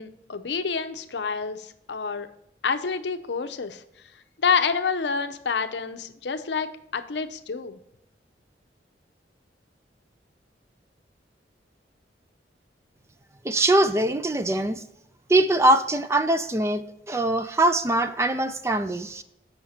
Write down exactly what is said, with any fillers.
Obedience trials or agility courses. The animal learns patterns just like athletes do. It shows their intelligence. People often underestimate uh, how smart animals can be.